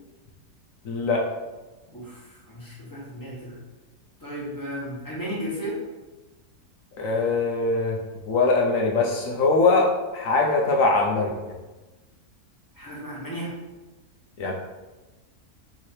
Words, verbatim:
لا. اوف مش فاهم في دماغي كده. طيب آم، الماني الجنسيه؟ أه ولا ألماني، بس هو حاجة تبع ألمانيا. حاجه تبع المانيا؟ يعني